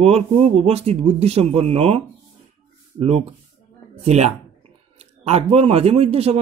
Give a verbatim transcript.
খুব উপস্থিত বুদ্ধিসম্পন্ন লোক ছিলা। আকবর মাঝে মধ্যে সভা